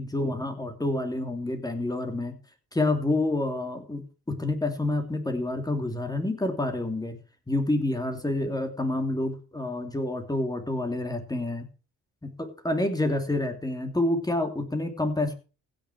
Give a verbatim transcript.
जो वहाँ ऑटो वाले होंगे बैंगलोर में, क्या वो अ, उ उतने पैसों में अपने परिवार का गुज़ारा नहीं कर पा रहे होंगे? यूपी, बिहार से अ, तमाम लोग अ, जो ऑटो-वॉटो वाले रहते हैं, अ, अनेक जगह से रहते हैं, तो वो क्या उतने कम पैस